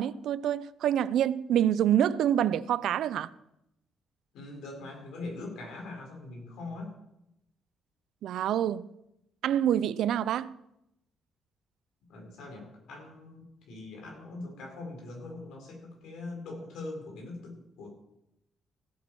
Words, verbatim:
Ấy, tôi tôi hơi ngạc nhiên, mình dùng nước tương bần để kho cá được hả? Ừ, được mà mình có thể ướp cá vào xong rồi mình kho á. Wow, ăn mùi vị thế nào bác? Ờ, sao nhỉ, ăn thì ăn nó cũng giống cá kho bình thường thôi, nó sẽ có cái độ thơm của cái nước tự của